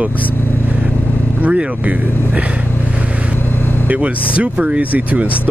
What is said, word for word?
Looks real good. It was super easy to install.